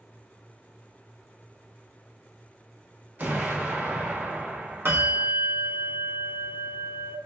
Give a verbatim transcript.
(no speech)